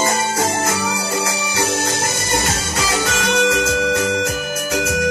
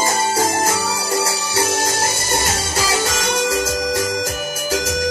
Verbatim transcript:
(no speech)